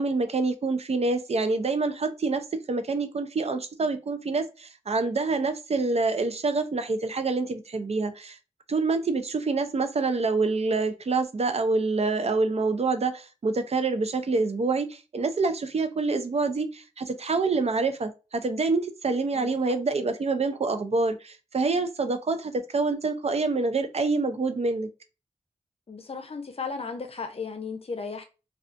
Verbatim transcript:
المكان يكون فيه ناس، يعني دايمًا حُطّي نَفْسِك في مكان يكون فيه أنشطة ويكون فيه ناس عندها نَفْس ال الشغف ناحية الحاجة اللي أنتِ بتحبيها. طول ما أنتِ بتشوفي ناس مثلًا لو الclass ده أو ال أو الموضوع ده متكرر بشكل أسبوعي، الناس اللي هتشوفيها كل أسبوع دي هتتحول لمعرفة، هتبدئي إن أنتِ تسلِّمي عندِك عليهم، حق. هيبدأ يبقى في ما بينكم أخبار، فهي الصداقات هتتكوّن تلقائيًا من غير أي مجهود منِّك. بصراحة أنتِ فعلًا عندِك حق، يعني أنتِ ريّحتِ